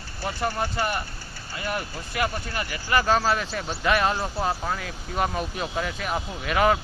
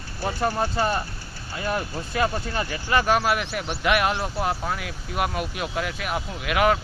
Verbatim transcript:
ઓછામાં ઓછા અહીંયા ઘોસિયા પછીના જેટલા ગામ આવે છે બધાય આ લોકો આ પાણી પીવામાં ઉપયોગ કરે છે. આખું વેરાવળ